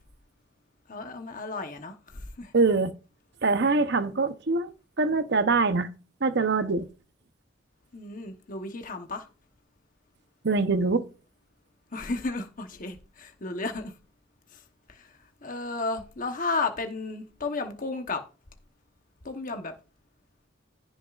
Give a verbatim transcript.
เพราะมันอร่อยอะเนาะเออแต่ถ้าให้ทำก็คิดว่าก็น่าจะได้นะน่าจะรอดดีอืมรู้วิธีทำปะดูใน YouTube โอเครู้เรื่องเออแล้วถ้าเป็นต้มยำกุ้งกับต้มยำแบบ